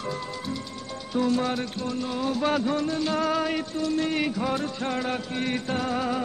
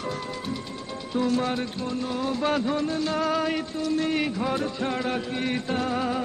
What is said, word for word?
তোমার কোনো বাঁধন নাই, তুমি ঘর ছাড়া কি তা